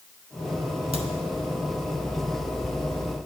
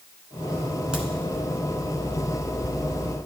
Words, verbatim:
(no speech)